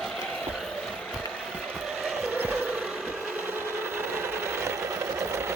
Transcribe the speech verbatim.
(no speech)